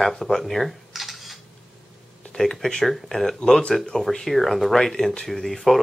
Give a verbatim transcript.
tap the button here to take a picture, and it loads it over here on the right into the photo